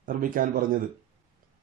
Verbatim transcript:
നിർമ്മിക്കാൻ പറഞ്ഞത്.